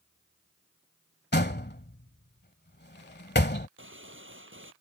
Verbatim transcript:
(no speech)